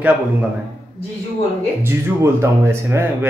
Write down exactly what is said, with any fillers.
क्या बोलूंगा मैं? जीजू बोलोगे? जीजू बोलता हूँ वैसे मैं।